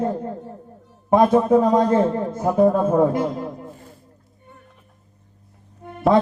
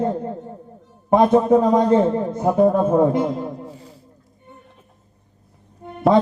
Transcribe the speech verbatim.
পাঁচ ওয়াক্ত নামাজে সতেরোটা ফরজ।